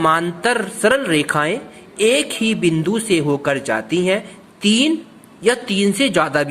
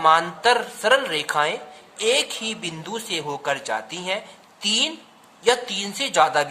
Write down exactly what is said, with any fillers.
समांतर सरल रेखाएं एक ही बिंदु से होकर जाती हैं, तीन या तीन से ज्यादा